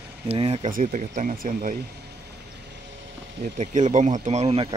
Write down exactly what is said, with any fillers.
Miren esa casita que están haciendo ahí. Y desde aquí les vamos a tomar una